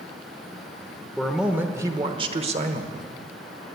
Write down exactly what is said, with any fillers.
For a moment, he watched her silently.